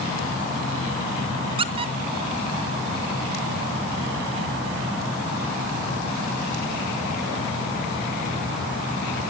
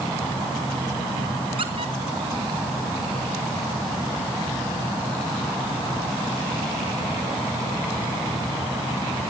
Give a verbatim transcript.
(no speech)